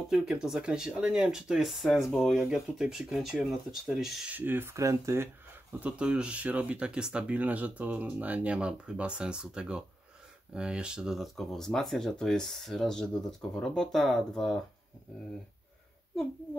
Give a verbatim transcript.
motylkiem to zakręcić, ale nie wiem, czy to jest sens, bo jak ja tutaj przykręciłem na te cztery wkręty, no to to już się robi takie stabilne, że to no, nie ma chyba sensu tego jeszcze dodatkowo wzmacniać, a to jest raz, że dodatkowo robota, a dwa, no,